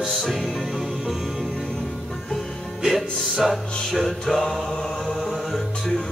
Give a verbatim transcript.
It's such a dark to